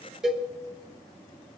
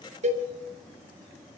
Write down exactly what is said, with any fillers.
(no speech)